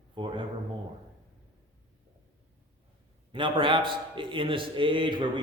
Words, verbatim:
forevermore. Now perhaps in this age where we